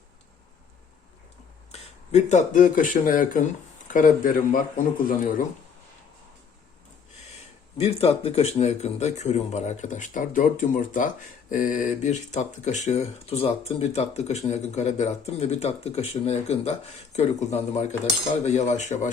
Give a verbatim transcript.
Bir tatlı kaşığına yakın karabiberim var. Onu kullanıyorum. Bir tatlı kaşığına yakında körüm var arkadaşlar. dört yumurta, bir tatlı kaşığı tuz attım, bir tatlı kaşığına yakın karabiber attım ve bir tatlı kaşığına yakın da körü kullandım arkadaşlar ve yavaş yavaş